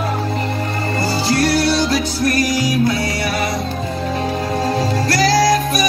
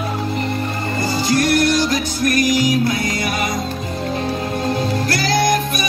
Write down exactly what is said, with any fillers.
You between my arms.